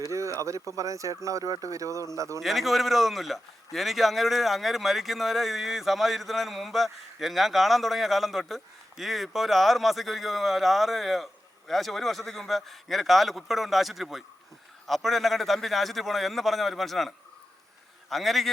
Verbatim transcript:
ഇവര് അവരിപ്പം പറയുന്ന ചേട്ടന് അവരുമായിട്ട് വിരോധമുണ്ട്. അതുകൊണ്ട് എനിക്ക് ഒരു വിരോധമൊന്നുമില്ല. എനിക്ക് അങ്ങനെ അങ്ങനെ മരിക്കുന്നവരെ ഈ സമാധി ഇരുത്തുന്നതിന് മുമ്പ് ഞാൻ കാണാൻ തുടങ്ങിയ കാലം തൊട്ട് ഈ ഇപ്പോൾ ഒരു ആറ് മാസത്തേക്ക് ഒരിക്കൽ ഒരു ആറ് ഏകദേശം ഒരു വർഷത്തേക്ക് മുമ്പേ ഇങ്ങനെ കാല് കുപ്പിയുടെ കൊണ്ട് ആശുപത്രി പോയി. അപ്പോഴും എന്നെ കണ്ട് തമ്പി ഞാൻ ആശുപത്രി പോകണം എന്ന് പറഞ്ഞ ഒരു മനുഷ്യനാണ്. അങ്ങനെ